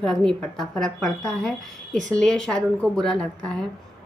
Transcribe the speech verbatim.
फर्क नहीं पड़ता, फ़र्क पड़ता है इसलिए शायद उनको बुरा लगता है।